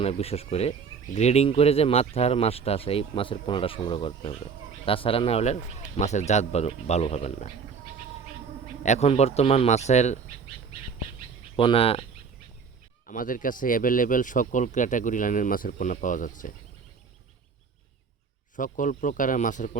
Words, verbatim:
বিশেষ করে গ্রেডিং করে যে মাথার মাছটা আছে এই মাছের পোনাটা সংগ্রহ করতে হবে, তাছাড়া না হলে মাছের জাত ভালো হবে না। এখন বর্তমান মাছের পোনা আমাদের কাছে অ্যাভেলেবেল সকল ক্যাটাগরি লাইনের মাছের পোনা পাওয়া যাচ্ছে। সকল প্রকারের মাছের